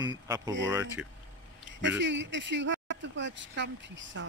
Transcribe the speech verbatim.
Apple yeah. variety. If you if you have the word Stumpy side.